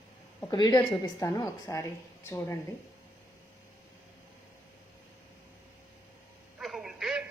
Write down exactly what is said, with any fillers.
ఒక వీడియో చూపిస్తాను, ఒకసారి చూడండి.